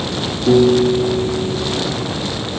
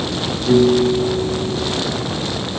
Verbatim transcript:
(no speech)